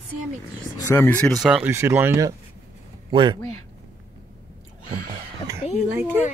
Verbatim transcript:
Sammy, did you see Sam, you see the sign? You see the line yet? Where? Where? Okay. You like it?